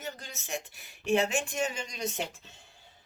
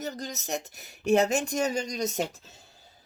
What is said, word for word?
virgule sept et à vingt et un virgule sept.